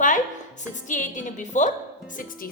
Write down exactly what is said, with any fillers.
by sixty-eight in before sixty.